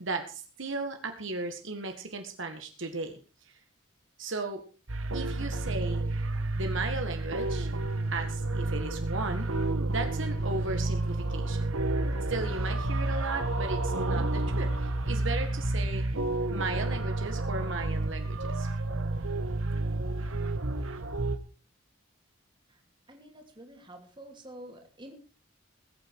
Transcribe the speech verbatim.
that still appears in Mexican Spanish today. So if you say the Maya language as if it is one, that's an oversimplification. Still, you might hear it a lot, but it's not the truth. It's better to say Maya languages or Mayan languages. I mean, that's really helpful. So in